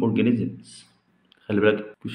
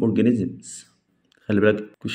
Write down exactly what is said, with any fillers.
organisms. خلي بالك